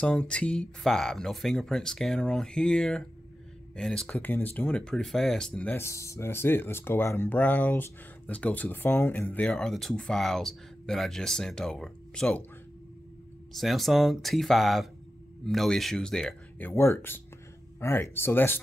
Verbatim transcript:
Samsung T five. No fingerprint scanner on here. And it's cooking, it's doing it pretty fast, and that's that's it. Let's go out and browse. Let's go to the phone, and there are the two files that I just sent over. So Samsung T five, no issues there. It works. All right, so that's